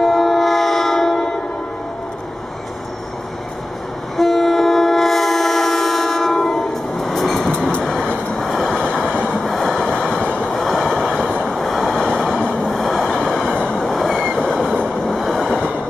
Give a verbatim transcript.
(no speech)